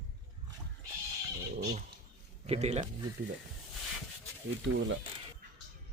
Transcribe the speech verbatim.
കിട്ടിയില്ല കിട്ടിയില്ല കിട്ടൂല